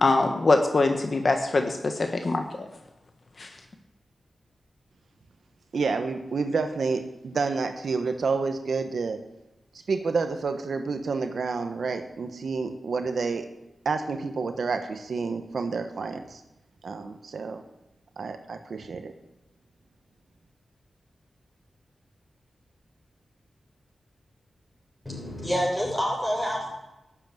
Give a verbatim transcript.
uh, what's going to be best for the specific market. Yeah, we, we've definitely done that too, but it's always good to speak with other folks that are boots on the ground, right, and seeing what are they, asking people what they're actually seeing from their clients. Um, so I, I appreciate it. Yeah, just also have